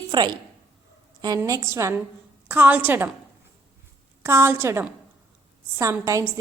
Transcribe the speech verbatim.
fry. And next one, kalchadam. Kalchadam. Sometimes